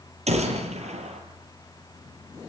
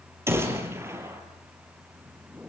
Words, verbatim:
(no speech)